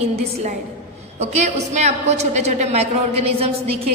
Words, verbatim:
In this slide. Okay, उसमें आपको छोटे छोटे माइक्रो ऑर्गेनिजम्स दिखे